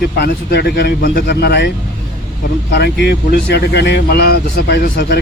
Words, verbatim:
ते पाणी सुद्धा या ठिकाणी मी बंद करणार आहे, कारण की पोलीस या ठिकाणी मला जसं पाहिजे सहकार्य